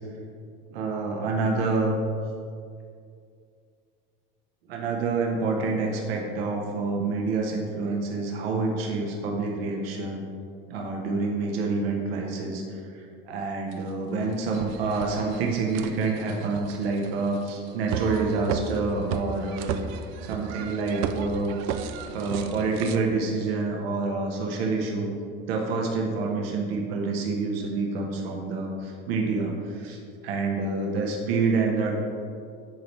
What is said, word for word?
Uh, another another important aspect of uh, media's influence is how it shapes public reaction uh, during major event crisis. And uh, when some uh, something significant happens, like a natural disaster or uh, something like uh, a political decision or a social issue, the first information people receive usually comes from the media. And uh, the speed and the